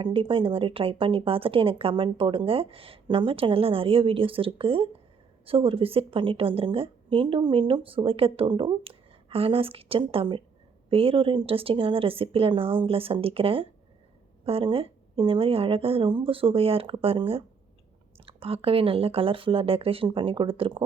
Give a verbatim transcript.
கண்டிப்பாக இந்த மாதிரி ட்ரை பண்ணி பார்த்துட்டு எனக்கு கமெண்ட் போடுங்க. நம்ம சேனலில் நிறைய வீடியோஸ் இருக்குது. ஸோ ஒரு விசிட் பண்ணிவிட்டு வந்துடுங்க. மீண்டும் மீண்டும் சுவைக்க தூண்டும் ஹானாஸ் கிச்சன் தமிழ் வேறொரு இன்ட்ரெஸ்டிங்கான ரெசிப்பியில் நான் உங்களை சந்திக்கிறேன். பாருங்கள், இந்த மாதிரி அழகாக ரொம்ப சுவையாக இருக்குது பாருங்கள். பார்க்கவே நல்ல கலர்ஃபுல்லாக டெக்கரேஷன் பண்ணி கொடுத்துருக்கோம்.